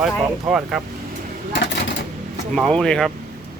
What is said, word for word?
ร้อยของทอดครับเหมาเลยครับ